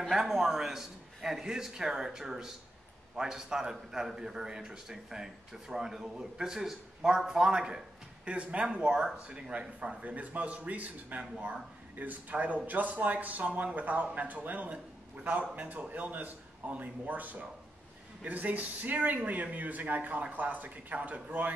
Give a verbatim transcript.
memoirist and his characters, well, I just thought that would be a very interesting thing to throw into the loop. This is Mark Vonnegut. His memoir, sitting right in front of him, his most recent memoir, is titled Just Like Someone Without Mental Illness, Without Mental Illness, Only More So. It is a searingly amusing iconoclastic account of growing